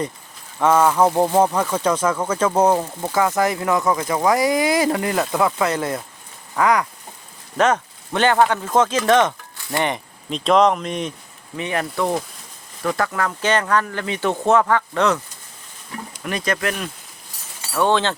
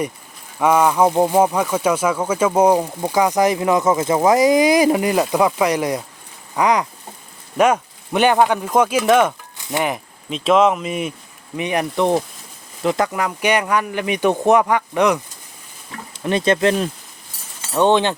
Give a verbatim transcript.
อ่าเฮาบ่มอบให้เขาเจ้าใส่เขาก็จะบ่บ่กล้าใส่พี่น้องเขาก็จะไว้นั่นนี่แหละตลอดไปเลยอ่ะเด้อมื้อแรกพากันไปคั่วกินเด้อแน่มีจ้องมีมีอันตู้ตัวตักน้ำแกงหั่นแล้วมีตัวคั่วผักเด้ออันนี้จะเป็นโอ้ยัง